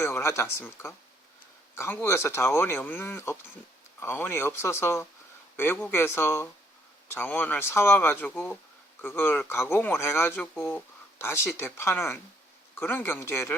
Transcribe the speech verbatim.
허용을 하지 않습니까? 그러니까 한국에서 자원이 없는 없, 자원이 없어서 외국에서 자원을 사와 가지고 그걸 가공을 해 가지고 다시 되파는 그런 경제를